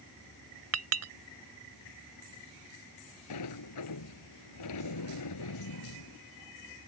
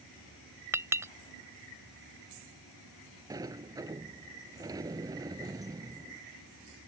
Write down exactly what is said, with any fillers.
(no speech)